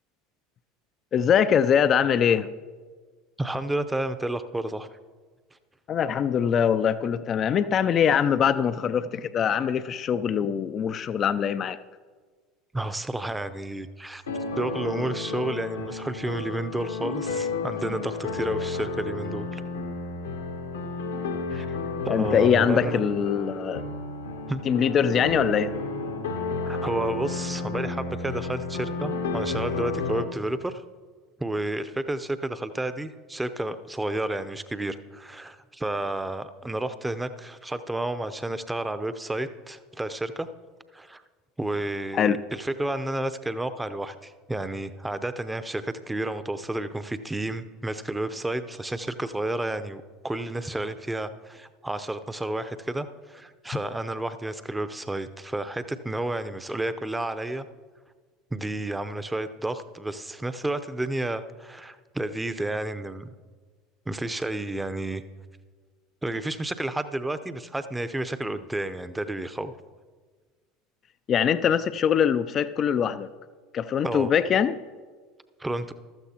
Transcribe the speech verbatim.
ازيك يا زياد عامل ايه؟ الحمد لله تمام. انت ايه الاخبار يا صاحبي؟ انا الحمد لله والله كله تمام. انت عامل ايه يا عم بعد ما اتخرجت كده؟ عامل ايه في الشغل وامور الشغل عامله ايه معاك؟ اه الصراحه يعني الشغل امور الشغل يعني مسحول فيهم اليومين دول خالص. عندنا ضغط كتير قوي في الشركه اليومين دول. انت ايه آه عندك بقالنا. التيم ليدرز يعني ولا ايه؟ هو بص، هو بقالي حبه كده دخلت شركه. انا شغال دلوقتي كويب ديفلوبر. والفكره الشركه اللي دخلتها دي شركه صغيره يعني مش كبيره. فانا رحت هناك دخلت معاهم عشان اشتغل على الويب سايت بتاع الشركه. حلو. والفكرة بقى إن أنا ماسك الموقع لوحدي. يعني عادة يعني في الشركات الكبيرة المتوسطة بيكون في تيم ماسك الويب سايت، بس عشان شركة صغيرة يعني وكل الناس شغالين فيها عشرة اتناشر واحد كده. فأنا لوحدي ماسك الويب سايت، فحتة إن هو يعني المسؤولية كلها عليا. دي عاملة شوية ضغط، بس في نفس الوقت الدنيا لذيذة. يعني إن مفيش أي يعني مفيش مشاكل لحد دلوقتي، بس حاسس إن هي في مشاكل قدام، يعني ده اللي بيخوف. يعني انت ماسك شغل الويب سايت كله لوحدك كفرونت اه، وباك يعني؟ فرونت.